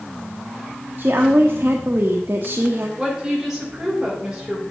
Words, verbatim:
She always had believed that she had What do you disapprove of, Mister